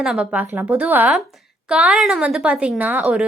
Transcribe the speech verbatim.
நம்ம பார்க்கலாம். பொதுவா காரணம் வந்து பார்த்தீங்கன்னா, ஒரு